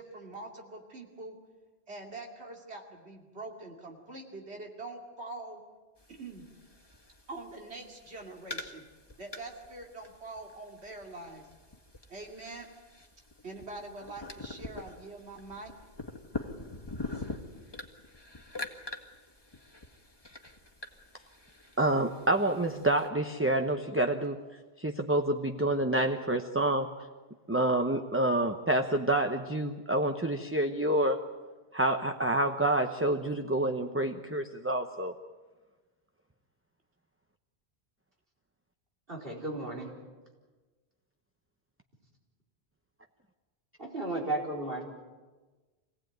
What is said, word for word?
from multiple people, and that curse got to be broken completely, that it don't fall on the next generation, that that spirit don't fall on their lives. Amen. Anybody would like to share? I'll yield my mic. Um, I want Miss Doc to share. I know she got to do, she's supposed to be doing the ninety-first Psalm. Um, uh, Pastor Doc, did you, I want you to share your, how, how God showed you to go in and break curses also. Okay, good morning. I kind of went back over my